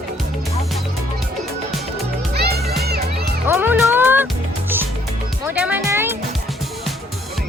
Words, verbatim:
Oh, Muno! Mau udah mana?